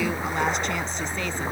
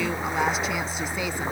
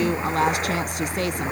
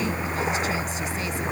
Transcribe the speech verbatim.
you a last chance to say something.